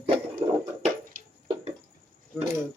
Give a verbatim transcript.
Good.